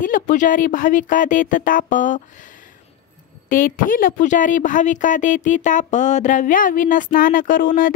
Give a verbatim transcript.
तेथील पुजारी भाविका देत ताप तेथील पुजारी भाविका देती ताप द्रव्याविन स्नान करून